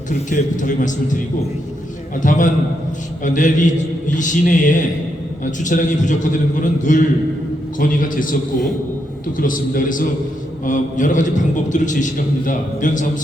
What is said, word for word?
그렇게 부탁의 말씀을 드리고, 다만 내일 이, 이 시내에 주차량이 부족하다는 것은 늘 건의가 됐었고 또 그렇습니다. 그래서 여러 가지 방법들을 제시합니다. 면사무소